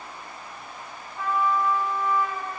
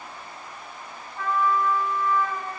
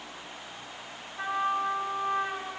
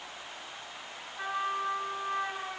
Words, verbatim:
(no speech)